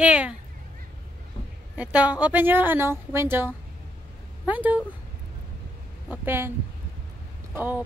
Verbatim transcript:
Here. Ito, open your ano, window. Window. Open. Oh.